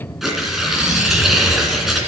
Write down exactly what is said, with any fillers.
(no speech)